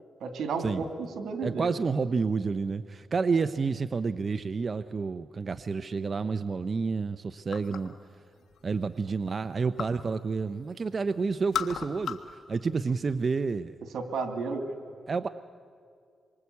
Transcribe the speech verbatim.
Para tirar um Sim. pouco e sobreviver. É quase que um Robin Hood ali, né? Cara, e assim, você falou da igreja aí, a hora que o cangaceiro chega lá, uma esmolinha, sossega, no... aí ele vai pedindo lá, aí eu paro e falo com ele, mas o que tem a ver com isso? Eu furei seu olho? Aí tipo assim, você vê... Esse é o padeiro. É o pa...